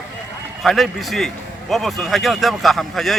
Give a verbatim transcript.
ภายในบีซีว่าบทสนทนาเกี่ยวกับการทำขยาย